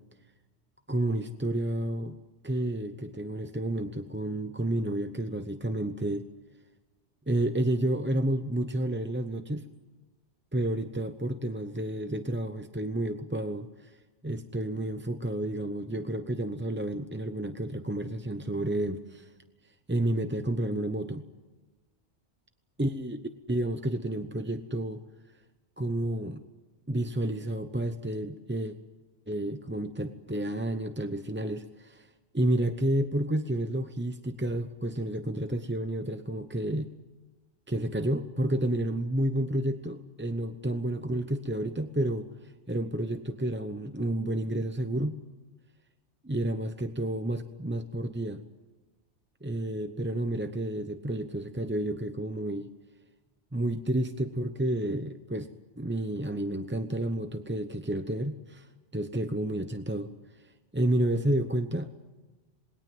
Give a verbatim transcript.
Como una historia que, que tengo en este momento con, con mi novia, que es básicamente, eh, ella y yo éramos mucho de hablar en las noches, pero ahorita por temas de, de trabajo estoy muy ocupado, estoy muy enfocado, digamos, yo creo que ya hemos hablado en, en alguna que otra conversación sobre eh, mi meta de comprarme una moto. Y, y digamos que yo tenía un proyecto como visualizado para este, eh, eh, como mitad de año, tal vez finales. Y mira que por cuestiones logísticas, cuestiones de contratación y otras como que, que se cayó, porque también era un muy buen proyecto, eh, no tan bueno como el que estoy ahorita, pero era un proyecto que era un, un buen ingreso seguro y era más que todo más, más por día. Eh, pero no, mira que ese proyecto se cayó y yo quedé como muy, muy triste porque pues mi, a mí me encanta la moto que, que quiero tener, entonces quedé como muy achantado. Eh, mi novia se dio cuenta